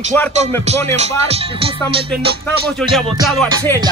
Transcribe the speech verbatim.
Cuartos me ponen bar y justamente en octavos yo ya he votado a Chela.